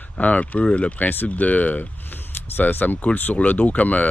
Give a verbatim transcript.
hein, un peu le principe de... Ça, ça me coule sur le dos comme... Euh,